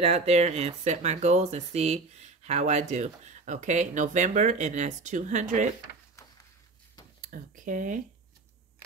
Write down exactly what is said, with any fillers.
out there and set my goals and see how I do. Okay, November, and that's two hundred. Okay.